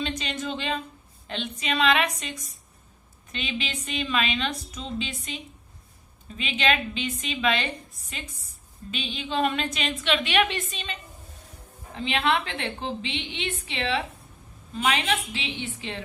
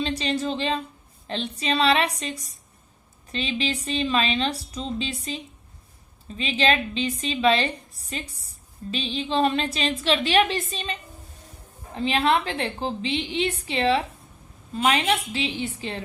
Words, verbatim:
में चेंज हो गया, एलसीएम आ रहा है six, three B C minus to B C, we get B C by six. DE को हमने चेंज कर दिया बीसी में। अब यहाँ पे देखो be square minus DE square,